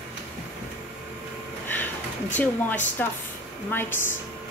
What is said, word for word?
until my stuff makes